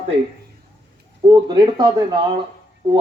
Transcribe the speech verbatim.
ਤੇ ਉਹ ਦ੍ਰਿੜਤਾ ਦੇ ਨਾਲ